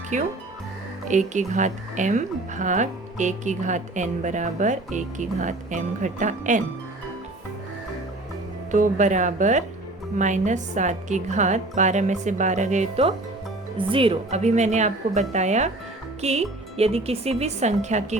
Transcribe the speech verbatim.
क्यों? ए की घात एम भाग ए की घात एन बराबर ए की घात एम घटा एन, तो बराबर माइनस सात की घात, बारह में से बारह गए तो ज़ीरो। अभी मैंने आपको बताया कि यदि किसी भी संख्या की